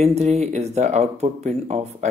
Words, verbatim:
Pin three is the output pin of